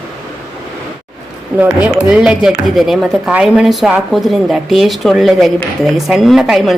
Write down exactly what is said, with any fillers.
ನೋಡಿ ಒಳ್ಳೆ ಜಜ್ಜಿದ್ದೇನೆ. ಮತ್ತು ಕಾಯಿ ಮೆಣಸು ಹಾಕೋದ್ರಿಂದ ಟೇಸ್ಟ್ ಒಳ್ಳೆದಾಗಿ ಬರ್ತದೆ. ಹಾಗೆ ಸಣ್ಣ ಕಾಯಿ ಮೆಣಸು